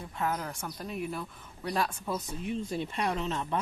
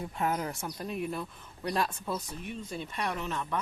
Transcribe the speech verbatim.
powder or something. You know, we're not supposed to use any powder on our body.